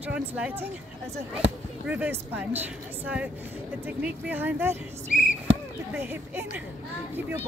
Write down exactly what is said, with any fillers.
Translating as a reverse punch. So the technique behind that is to put the hip in, keep your